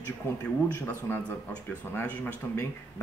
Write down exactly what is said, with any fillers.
de conteúdos relacionados aos personagens, mas também